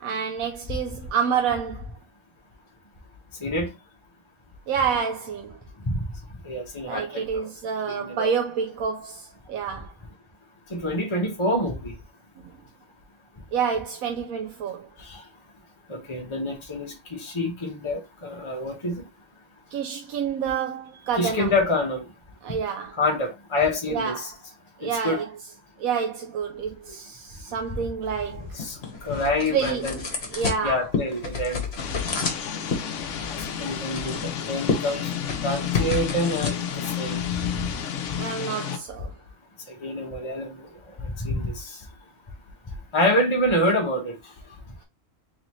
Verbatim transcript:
And next is Amaran. Seen it? Yeah, I see. Yeah, I've seen it. Like it Like, is a biopic of s- yeah, it's a twenty twenty-four movie. yeah. It's twenty twenty four. Okay, the next one is Kishi Kinda. Uh, what is it? Kishkinda Kadanam. Kishkinda Kanam. Uh, yeah, Kandam. I have seen yeah, this. It's yeah. good. It's yeah, it's good. It's something like It's crime and thrill. then Yeah, yeah, thrill. Then then comes Raketan and the same. I'm not so. It's again a Malayalam movie. I haven't seen this. I haven't even heard about it.